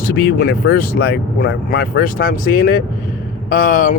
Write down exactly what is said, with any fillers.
to be when it first, like, when I, my first time seeing it. Um,